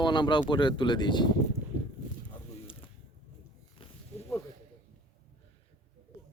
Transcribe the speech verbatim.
আমরা উপরে তুলে দিয়েছি।